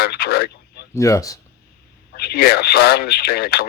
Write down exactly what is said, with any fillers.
correct? Yes. Yes, I understand it.